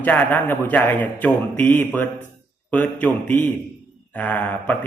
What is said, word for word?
ชาตินั้นกัมพูชาก็จะโจมตีเปิดเปิดโจมตีอ่าประเทศ